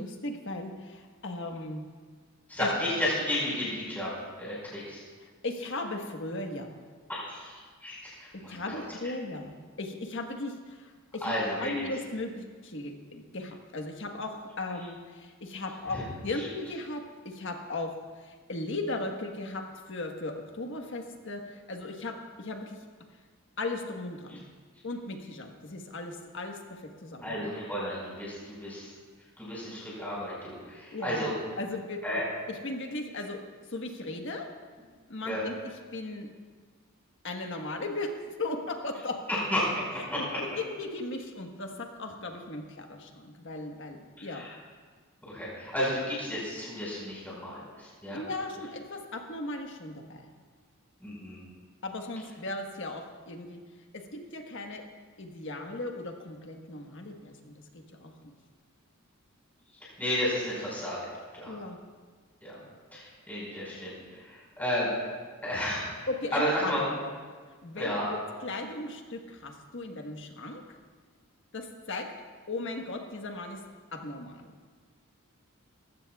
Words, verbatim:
lustig, weil, ähm, Sag nicht, dass du den Guilty äh, trägst. Ich habe früher, ja. Ich habe früher, ja. Ich, ich habe wirklich, ich habe also, alles Mögliche gehabt. Also ich habe auch, ähm, ich habe auch Dirndl gehabt, ich habe auch Lederröcke gehabt für, für Oktoberfeste. Also ich habe ich hab wirklich alles drum und dran. Und mit Hijab. Das ist alles, alles perfekt zusammen. Also Roland, du bist, du bist, du bist ein Stück Arbeit. Du. Ja, also, also äh, ich bin wirklich, also so wie ich rede, man ja. denkt, ich bin eine normale Person, aber irgendwie gemischt. Und das sagt auch, glaube ich, mein Kleiderschrank. Weil, weil, ja. Okay, also du gibst jetzt zu, dass du nicht normal bist. Ja, ja, schon etwas abnormal ist schon dabei. Mhm. Aber sonst wäre es ja auch irgendwie, es gibt ja keine ideale oder komplett normale Person, das geht ja auch nicht. Nee, das ist eine Fassade, klar. Ja. Ja, nee, das stimmt. Ähm, äh, okay, aber sag mal, welches ja. Kleidungsstück hast du in deinem Schrank, das zeigt, oh mein Gott, dieser Mann ist abnormal?